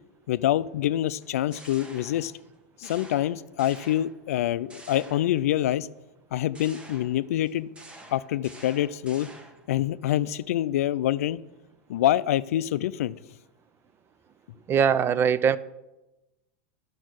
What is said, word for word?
without giving us chance to resist. Sometimes I feel uh, I only realize I have been manipulated after the credits roll, and I am sitting there wondering why I feel so different. Yeah, right. I'm